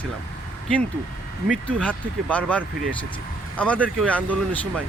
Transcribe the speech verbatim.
ছিলাম, কিন্তু মৃত্যুর হাত থেকে বারবার ফিরে এসেছি। আমাদেরকে ওই আন্দোলনের সময়